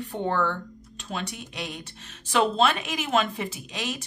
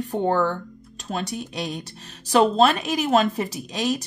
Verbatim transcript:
four twenty-eight. So one eighty-one fifty-eight